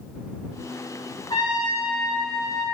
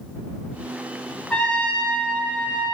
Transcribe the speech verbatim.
(no speech)